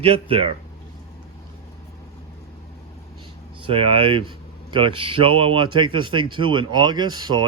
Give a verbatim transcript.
get there. Say I've got a show I want to take this thing to in August, so